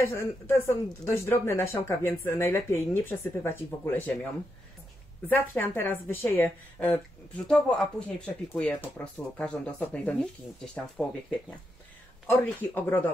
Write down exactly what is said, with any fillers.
To są dość drobne nasionka, więc najlepiej nie przesypywać ich w ogóle ziemią. Zatwiam, teraz wysieję brzutowo, a później przepikuję po prostu każdą do osobnej doniczki gdzieś tam w połowie kwietnia. Orliki ogrodowe.